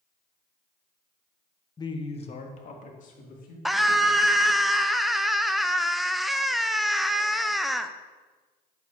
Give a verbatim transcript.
These are topics for the future. Ah!